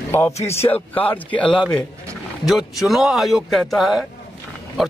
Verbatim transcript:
official कार्य के अलावे जो चुनाव आयोग कहता है और